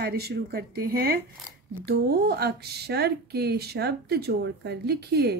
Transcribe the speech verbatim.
सारे शुरू करते हैं। दो अक्षर के शब्द जोड़कर लिखिए।